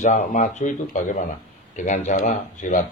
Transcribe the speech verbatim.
Macu itu bagaimana dengan cara silat?